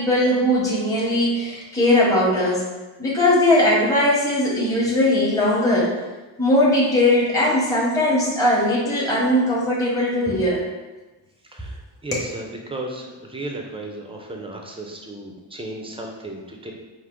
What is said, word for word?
People who genuinely care about us because their advice is usually longer, more detailed, and sometimes a little uncomfortable to hear. Yes, uh, because real advisor often asks us to change something to